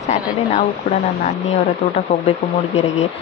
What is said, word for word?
Saturday ನಾವು ಕೂಡ ನನ್ನ ಅಣ್ಣಿಯವರ ತೋಟಕ್ಕೆ ಹೋಗಬೇಕು ಮೂಡಿಗೆರೆಗೆ.